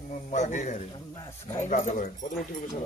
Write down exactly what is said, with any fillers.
मागे घरी